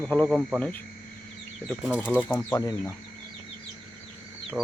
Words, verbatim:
ভালো কোম্পানির, এটা কোনো ভালো কোম্পানির না।